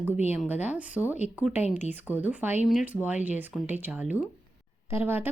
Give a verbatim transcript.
సగ్గు బియ్యం కదా, సో ఎక్కువ టైం తీసుకోదు, ఫైవ్ మినిట్స్ బాయిల్ చేసుకుంటే చాలు. తర్వాత